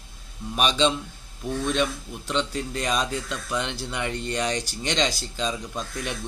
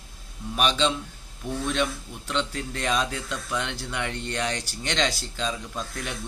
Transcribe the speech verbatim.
മകം പൂരം ഉത്രത്തിൻ്റെ ആദ്യത്തെ പതിനഞ്ച് നാഴികയായ ചിങ്ങരാശിക്കാർക്ക് പത്തിലെ